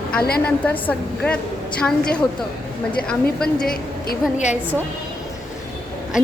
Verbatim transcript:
आल्यानंतर सगळ्यात छान जे होतं म्हणजे आम्ही पण जे इव्हन यायचो